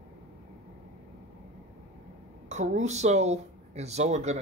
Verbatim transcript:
Caruso and Zoe are gonna